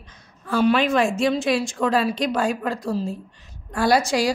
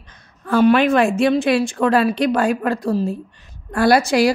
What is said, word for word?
ఆ అమ్మాయి వైద్యం చేయించుకోవడానికి భయపడుతుంది. అలా చేయ